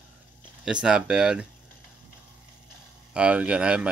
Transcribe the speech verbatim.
It's not bad. Uh, again, I have my